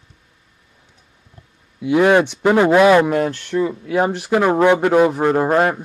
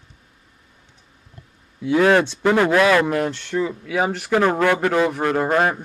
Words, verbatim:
Yeah, it's been a while, man. Shoot. Yeah, I'm just gonna rub it over it, alright?